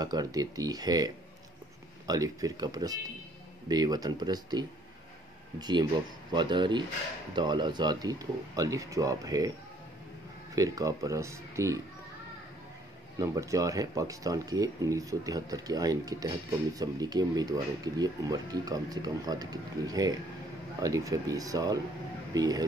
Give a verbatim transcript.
कर देती है। अलिफ फिरका परस्ती, बे वतन परस्ती, जीम वफादारी, दाल आज़ादी, तो अलिफ जवाब है फिरका परस्ती। नंबर चार है पाकिस्तान के उन्नीस सौ तिहत्तर के आइन के तहत कौमी असम्बली के उम्मीदवारों के लिए उम्र की कम से कम हद कितनी है। अलिफ है बीस साल, बी है